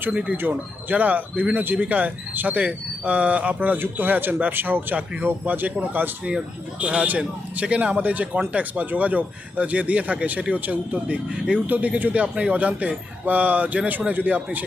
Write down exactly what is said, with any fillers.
Opportunity zone, যারা বিভিন্ন জীবিকায় সাথে আপনারা যুক্ত হয়ে আছেন, ব্যবসা হোক, চাকরি হোক বা যে কোনো কাজ নিয়ে যুক্ত হয়ে আছেন, সেখানে আমাদের যে কন্ট্যাক্টস বা যোগাযোগ যে দিয়ে থাকে সেটি হচ্ছে উত্তর দিক। এই উত্তর দিকে যদি আপনি অজান্তে বা জেনে শুনে যদি আপনি